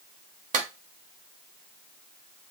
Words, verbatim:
(no speech)